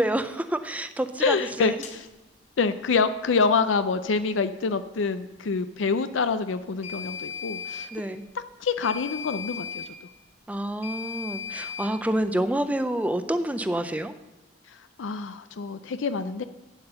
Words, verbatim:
왜요? 덕질하 됐어요. 네, 그, 여, 그 영화가 뭐 재미가 있든 없든 그 배우 따라서 그냥 보는 경향도 있고 네. 딱히 가리는 건 없는 것 같아요, 저도. 아, 아 그러면 영화 배우 어떤 분 좋아하세요? 아, 저 되게 많은데